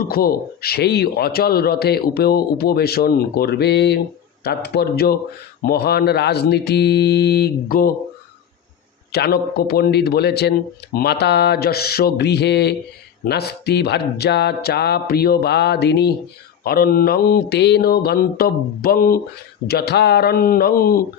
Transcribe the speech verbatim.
মূর্খ সেই অচল রথে উপেও উপবেশন করবে। তাৎপর্য, মহান রাজনীতিজ্ঞ চাণক্য পণ্ডিত বলেছেন, মাতা যস্য গৃহে নাস্তি ভার্যা চা প্রিয়বাদিনী অরণ্যং তেন গন্তব্যং যথারণ্যং